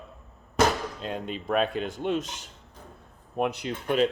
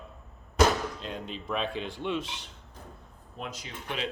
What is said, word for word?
and the bracket is loose, once you put it